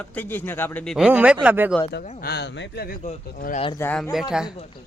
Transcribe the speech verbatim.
થઈ જઈશ ને આપણે બે હું મેપલા ભેગો હતો હા મેપલા ભેગો હતો ઓલા અડધા આમ બેઠા